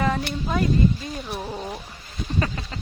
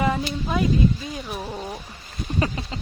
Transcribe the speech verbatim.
Tanim ay di biro.